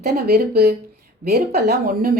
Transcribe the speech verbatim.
இத்தனை வெறுப்பு? வெறுப்பெல்லாம் ஒன்றுமே